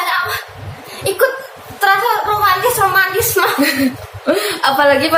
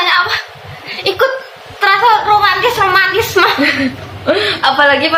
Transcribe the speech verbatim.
apa ikut terasa romantis romantis mah apalagi